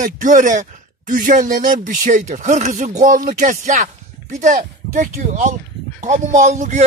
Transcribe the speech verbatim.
göre düzenlenen bir şeydir. Hırgızın kolunu kes ya. Bir de de ki al kamu malını